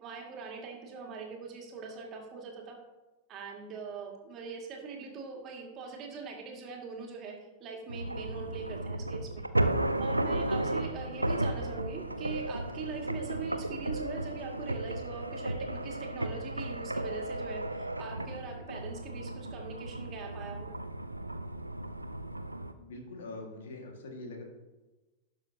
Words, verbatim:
वहाँ पुराने टाइम पे जो हमारे लिए वो चीज़ थोड़ा-सा टफ हो जाता था। एंड अ, येस डेफिनिटली तो वही पॉजिटिव्स और नेगेटिव्स जो हैं दोनों जो है लाइफ में एक मेन रोल प्ले करते हैं इस केस में। और मैं आपसे अ, ये भी जानना चाहूँगी कि आपकी लाइफ में ऐसा कोई एक्सपीरियंस हुआ है जब भी आपको रियलाइज़ हुआ हो कि शायद टेक्नो इस टेक्नोलॉजी की यूज़ की वजह से जो है आपके और आपके पेरेंट्स के बीच कुछ कम्युनिकेशन गैप आया हो? बिल्कुल अ, मुझे अक्सर ये लगा